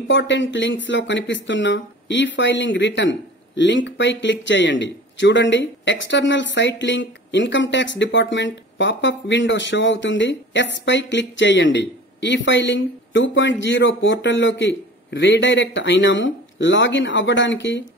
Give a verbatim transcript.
Important links లో కనిపిస్తున్న ఈ ఫైలింగ్ రిటర్న్ లింక్ పై క్లిక్ చేయండి. చూడండి, external site link income tax department popup window show అవుతుంది. ఎస్ పై క్లిక్ చేయండి. ఈ ఫైలింగ్ టూ పాయింట్ జీరో పోర్టల్లోకి రీడైరెక్ట్ అయినాము. లాగిన్ అవ్వడానికి